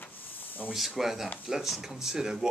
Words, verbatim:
and we square that. Let's consider what